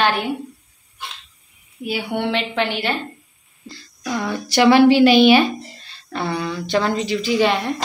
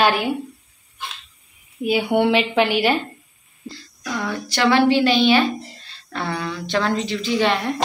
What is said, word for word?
आ रही हूँ। ये होममेड पनीर है। चमन भी नहीं है, चमन भी ड्यूटी गए हैं।